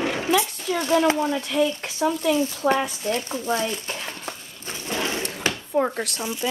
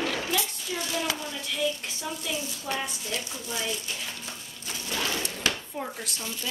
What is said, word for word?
Next, you're going to want to take something plastic, like a fork or something.